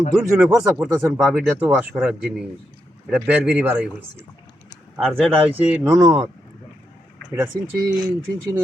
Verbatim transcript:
দুজনে প্রস্তাব করতেছেন বাবিটা তো ওয়াশ করার জিনিস, এটা বেরবেরি বাড়াই হয়েছে। আর যেটা হয়েছে ননদ, এটা চিনচিন চিনচিনে